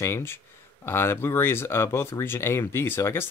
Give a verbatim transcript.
change. Uh, the Blu-rays uh, both region A and B, so I guess